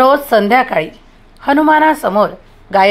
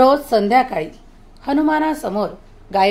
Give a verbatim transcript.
रोज संध्याकाळी हनुमानासमोर